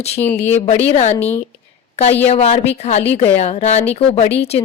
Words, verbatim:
छीन लिए। बड़ी रानी का यह वार भी खाली गया। रानी को बड़ी चिंता